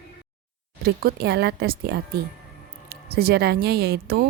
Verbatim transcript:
Berikut ialah tes T A T. Sejarahnya yaitu